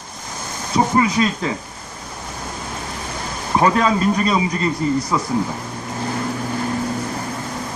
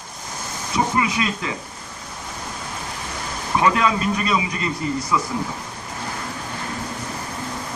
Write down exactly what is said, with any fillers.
촛불 시위 때 거대한 민중의 움직임이 있었습니다.